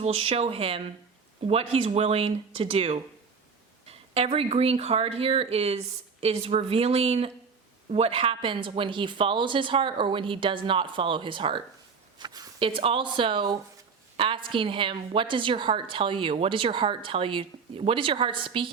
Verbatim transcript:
will show him what he's willing to do. Every green card here is is revealing what happens when he follows his heart or when he does not follow his heart. It's also asking him, what does your heart tell you? What does your heart tell you? What is your heart speaking?